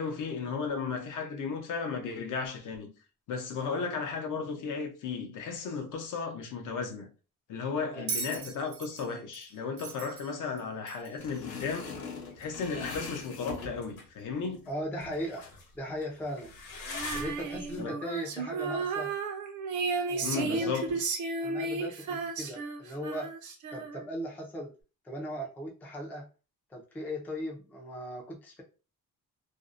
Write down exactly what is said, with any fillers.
أوي فيه إن هو لما في حد بيموت فعلا ما بيرجعش تاني. بس بقول لك على حاجة برضو، في عيب فيه، تحس إن القصة مش متوازنة. اللي هو البناء بتاع القصة وحش. لو أنت اتفرجت مثلا على حلقات من قدام تحس إن الأحداث مش مترابطة قوي، فاهمني؟ اه ده حقيقة، ده حقيقة فعلا. اللي انت تحس ان انت تايه في حاجة ناقصة. امم بالظبط. انا بدأت احس كده، اللي هو طب طب ايه اللي حصل؟ طب انا فوتت حلقة، طب في ايه؟ طيب ما كنتش